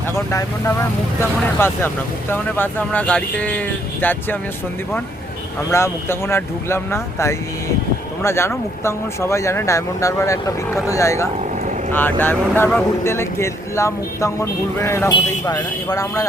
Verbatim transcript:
এখন ডায়মন্ড হারবার মুক্তাঙ্গনের পাশে আমরা মুক্তাঙ্গনের পাশে আমরা গাড়িতে যাচ্ছি, আমি সন্দীপন। আমরা মুক্তাঙ্গনে আর ঢুকলাম না, তাই তোমরা জানো মুক্তাঙ্গন সবাই জানে ডায়মন্ড হারবার একটা বিখ্যাত জায়গা। আর ডায়মন্ড হারবার ঘুরতে এলে কেতলা মুক্তাঙ্গন ঘুরবে না, এটা হতেই পারে না। এবার আমরা